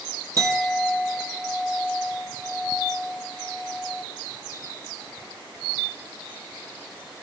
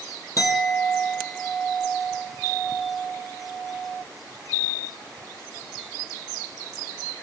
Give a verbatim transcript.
(no speech)